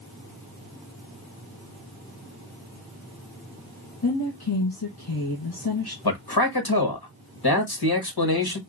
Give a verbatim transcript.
Then there came Sir Kay, the seneschal. But Krakatoa, that's the explanation?